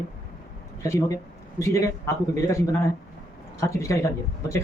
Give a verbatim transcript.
फ्लेक्सिन हो गया। उसी जगह आपको बेले का सीन बनाना है, हाथ की पिचकारी डालिए, बच्चे